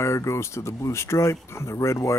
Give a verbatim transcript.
Wire goes to the blue stripe, and the red wire